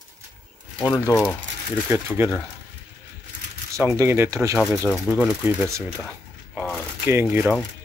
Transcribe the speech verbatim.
오늘도 이렇게 두 개를 쌍둥이 네트로 샵에서 물건을 구입했습니다. 아, 게임기랑